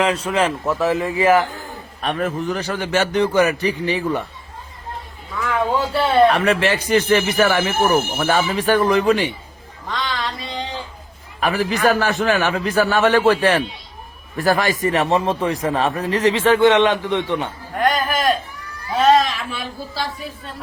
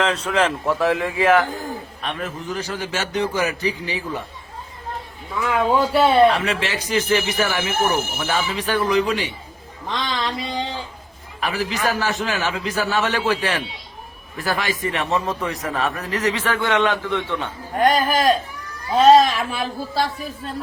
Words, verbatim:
শুনেন কথা হইলো গিয়া আপনার হুজুরের সাথে বেয়াদবি করে ঠিক নেই এগুলা আপনি ব্যাগসিস বিচার আমি করব আপনি বিচার লইব নি আপনি তো বিচার না শুনেন আপনি বিচার না পাইলে কইতেন বিচার পাইছি না মন মতো হইছে না আপনি নিজে বিচার করে আল্লাহ আনতে দইতো না